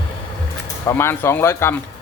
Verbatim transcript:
ประมาณสองร้อยกรัม